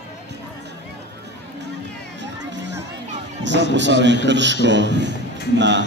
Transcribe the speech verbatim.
Za Bosarem Krško na